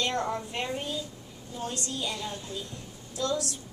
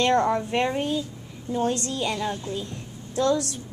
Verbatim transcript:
They are very noisy and ugly. Those